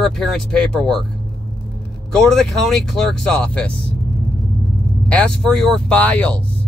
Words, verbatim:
appearance paperwork. Go to the county clerk's office. Ask for your files.